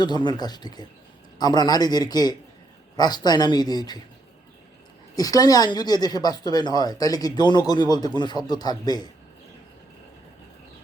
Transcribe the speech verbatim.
ধর্মের কাছ থেকে আমরা নারীদেরকে রাস্তায় নামিয়ে দিয়েছি। ইসলামী আইন যদি এদেশে বাস্তবায়ন হয় তাহলে কি যৌনকর্মী বলতে কোনো শব্দ থাকবে?